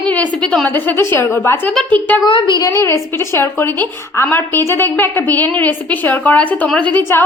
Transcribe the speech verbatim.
Recipe তোমাদের সাথে share করবো। আজকে তো ঠিকঠাকভাবে বিরিয়ানির রেসিপিটা শেয়ার করিনি, আমার পেজে দেখবে একটা বিরিয়ানির রেসিপি শেয়ার করা আছে, তোমরা যদি চাও